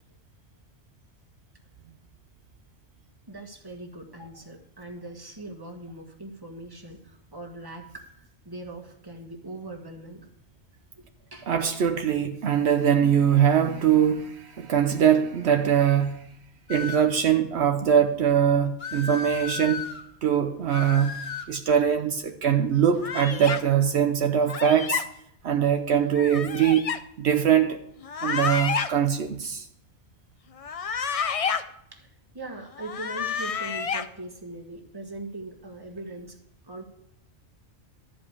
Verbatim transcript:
That's very good answer. And the sheer volume of information or lack thereof can be overwhelming. Absolutely, and then you have to consider that uh, interruption of that uh, information to uh, historians can look at that uh, same set of facts and uh, can do every different and uh, conscience. Yeah, it reminds people in that case in a way, presenting uh, evidence or